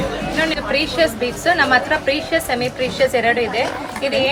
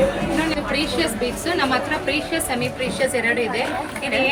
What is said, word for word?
ನೋಡಿ precious beads ನಮ್ಮ ಹತ್ರ ಪ್ರೀಶಿಯಸ್ ಸೆಮಿ ಪ್ರೀಶಿಯಸ್ ಎರಡು ಇದೆ. ಇದು